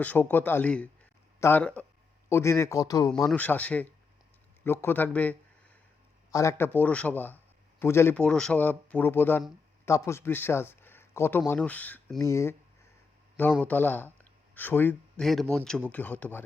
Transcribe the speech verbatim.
শওকত আলী, তার অধীনে কত মানুষ আসে। লক্ষ্য থাকবে আর একটা পৌরসভা, পূজালী পৌরসভা পুরপ্রধান তাপস বিশ্বাস কত মানুষ নিয়ে ধর্মতলা শহীদের মঞ্চমুখী হতে পারে।